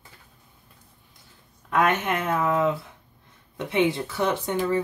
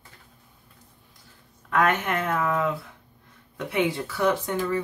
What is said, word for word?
I have the Page of Cups in the reverse.